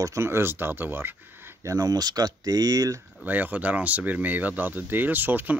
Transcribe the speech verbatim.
Tortun öz dadı var. Yəni o muskat deyil və yaxud hər hansı bir meyvə dadı deyil. Sortun